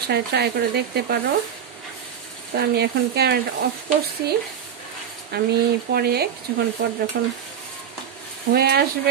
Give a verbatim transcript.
Try করে দেখতে পারো। তো আমি এখন ক্যামেরাটা অফ করছি, আমি পরে কিছুক্ষণ পর যখন হয়ে আসবে